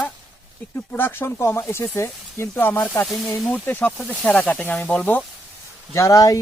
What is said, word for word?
একটু প্রোডাকশন কম এসেছে, কিন্তু আমার কাটিং এই মুহূর্তে সবথেকে সেরা কাটিং আমি বলবো। যারা